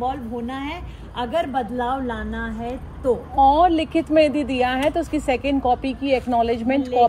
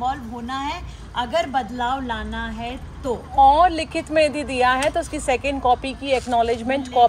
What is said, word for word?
Involve होना है, अगर बदलाव लाना है तो। और लिखित में यदि दिया है तो उसकी सेकेंड कॉपी की एक्नॉलेजमेंट